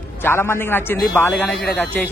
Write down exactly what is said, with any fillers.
చాలా మందికి నచ్చింది. బాల గణేశుడు అయితే వచ్చేసి